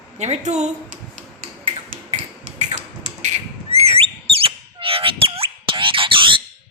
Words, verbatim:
ยังไม่ดู